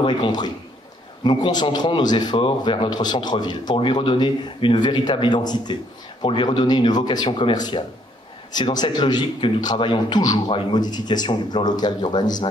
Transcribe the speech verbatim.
Vous l'aurez compris, nous concentrons nos efforts vers notre centre-ville pour lui redonner une véritable identité, pour lui redonner une vocation commerciale. C'est dans cette logique que nous travaillons toujours à une modification du plan local d'urbanisme